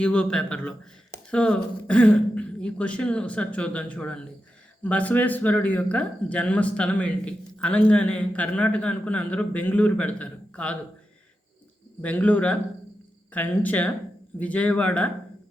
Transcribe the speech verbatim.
EO పేపర్లో. So ఈ question ఒకసారి చూద్దాం. చూడండి, బసవేశ్వరుడి యొక్క జన్మస్థలం ఏంటి అనగానే కర్ణాటక అనుకుని అందరూ బెంగళూరు పెడతారు. కాదు, బెంగళూరా, కంచ, విజయవాడ,